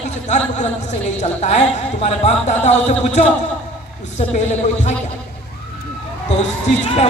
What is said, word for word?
किसी धर्म ग्रंथ से नहीं चलता है। तुम्हारे बाप दादाओं से पूछो, उससे पहले कोई था क्या? तो उस चीज पे